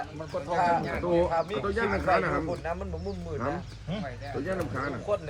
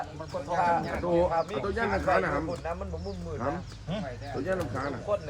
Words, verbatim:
มันคนทองดูตัวย่างน้ำค้างนะครับนะมันมุมมืดนะตัวย่างน้ำค้าง